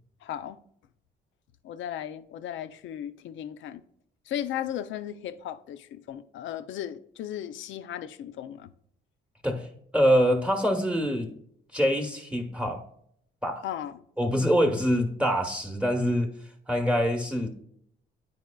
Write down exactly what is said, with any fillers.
好，我再来，我再来去听听看。所以它这个算是 hip hop 的曲风，呃，不是，就是嘻哈的曲风嘛？对，呃，它算是 jazz hip hop 吧。嗯，我不是，我也不是大师，但是它应该是